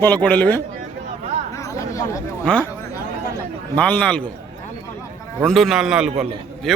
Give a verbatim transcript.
పాల కోడలు ఇవి నాలుగు నాలుగు రెండు నాలుగు నాలుగు పళ్ళు